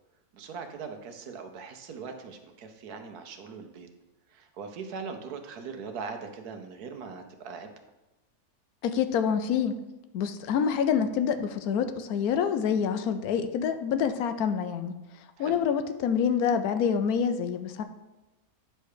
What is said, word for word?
بسرعة كده باكسل أو باحس الوقت مش مكفي يعني مع الشغل والبيت. هو في فعلا طرق تخلي الرياضة عادة كده من غير ما تبقى عبء؟ أكيد طبعًا في. بُص، أهم حاجة إنك تبدأ بفترات قصيرة زي عشر دقايق كده بدل ساعة كاملة يعني، ولو حلو. ربطت التمرين ده بعادة يومية زي مثلًا